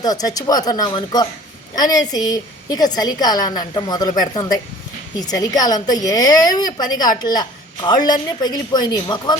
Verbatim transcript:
చచ్చిపోతున్నాం అనుకో అనేసి ఇక చలికాలాన్ని అంట మొదలు పెడుతుంది. ఈ చలికాలంతో ఏమీ పని కావట్లా, కాళ్ళన్నీ పగిలిపోయినాయి, ముఖం